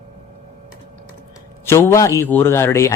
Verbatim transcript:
ചൊവ്വ ഈ കൂറുകാരുടെ